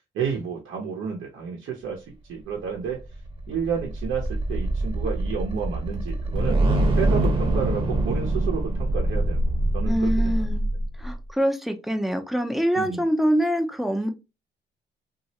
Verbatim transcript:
"에이 뭐 다 모르는데 당연히 실수할 수 있지." 그러다 근데 일 년이 지났을 때 이 친구가 이 업무와 맞는지 그거는 회사도 평가를 하고 본인 스스로도 평가를 해야 되는 거고 저는 그렇게 생각합니다. 음. 네. 그럴 수 있겠네요. 그럼 일 년 음. 정도는 그 업